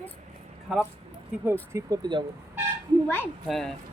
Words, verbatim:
খারাপ ঠিক ঠিক করতে যাব মোবাইল হ্যাঁ